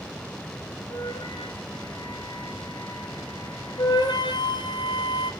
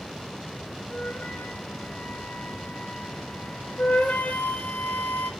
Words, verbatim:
(no speech)